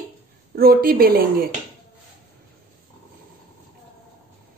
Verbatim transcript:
रोटी बेलेंगे।